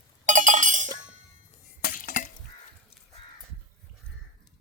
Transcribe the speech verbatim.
(no speech)